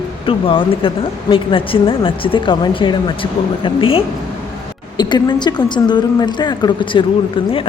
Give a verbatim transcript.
చుట్టూ బాగుంది కదా, మీకు నచ్చిందా? నచ్చితే కామెంట్ చేయడం మర్చిపోకండి. ఇక్కడ నుంచి కొంచెం దూరం వెళ్తే అక్కడ ఒక చెరువు ఉంటుంది.